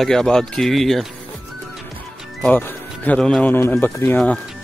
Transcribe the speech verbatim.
के आबाद की हुई है और घरों में उन्होंने बकरियां